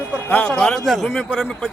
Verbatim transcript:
ભારતની ભૂમિ પર અમે